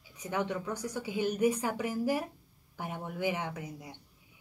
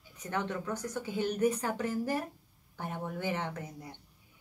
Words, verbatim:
se da otro proceso que es el desaprender para volver a aprender.